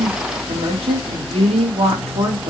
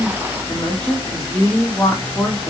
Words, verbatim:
The merchant really walked towards them.